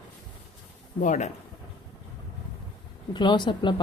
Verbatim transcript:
border. Close up la